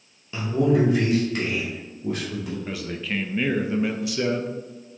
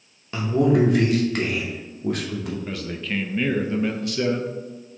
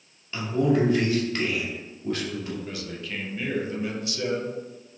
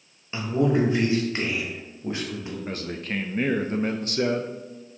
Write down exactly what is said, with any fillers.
"I wonder if he's dead," whispered the as they came near, the men said.